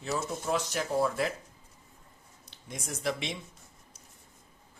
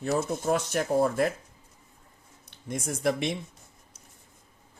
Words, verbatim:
you have to cross check over that. This is the beam.